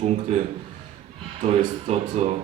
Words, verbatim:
punkty to jest to, co